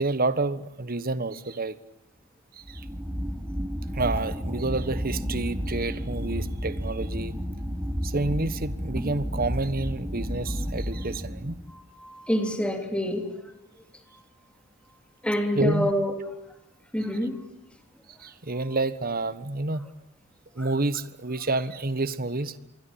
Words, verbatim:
There are a lot of reason also, like uh, because of the history, trade, movies, technology. So English it became common in business education. Exactly. And Even uh, mhm. even like um, you know movies which are English movies.